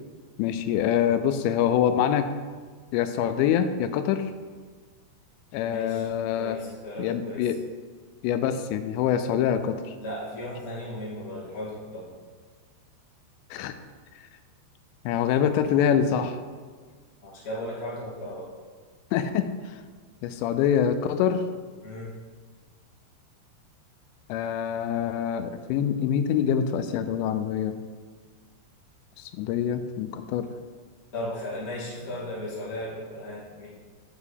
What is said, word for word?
ماشي. آه بص، هو هو معانا يا السعودية يا قطر. آه يا يا يا بس يعني هو يا السعودية يا قطر. يعني هو غالبا التالتة دي هي اللي صح. يا السعودية يا قطر. آه فين مين تاني جابت في آسيا دولة عربية؟ السعودية، في قطر.